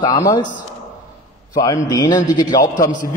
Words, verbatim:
damals, vor allem denen, die geglaubt haben, sie